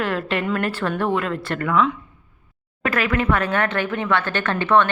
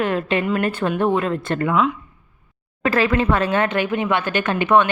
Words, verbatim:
Ten minutes வந்து ஊற வச்சிடலாம். ட்ரை பண்ணி பாருங்கள். ட்ரை பண்ணி பார்த்துட்டு கண்டிப்பாக வந்து